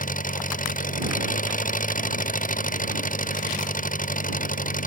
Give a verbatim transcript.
(no speech)